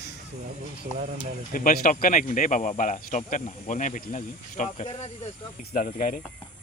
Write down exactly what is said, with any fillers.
Bus stop कर ना एक मिनिट. बाबा बाळा स्टॉप कर ना. बोल नाही भेटली ना अजून. स्टॉप कर. दादा काय रे